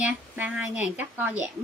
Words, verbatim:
nha, ba mươi hai ngàn cắt co giãn